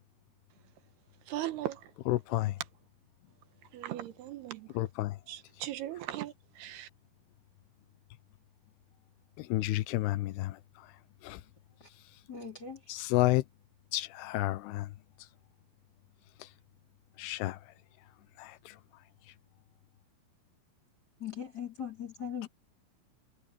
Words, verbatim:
Follow. Porcupine. Porcupine. چجوری می‌کنی؟ اینجوری که من میدمت پایین. سلاید شهروند. شب دیگه. نهید رو مایک. میگه ای بار یه ذره